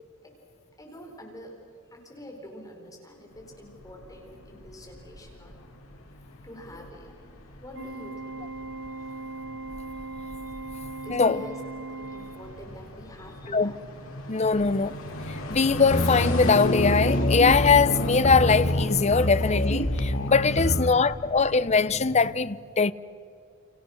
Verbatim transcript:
Like, I don't under actually I don't understand if it's important in this generation or not to have A I. What do you think? Is A I No, something important that we have to no, have? no, no, no. We were fine without A I. A I has made our life easier, definitely, but it is not an invention that we did